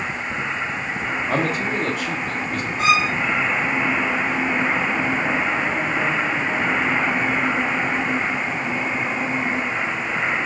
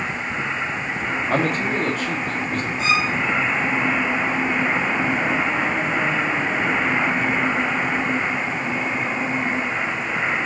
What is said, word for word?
A material achievement is the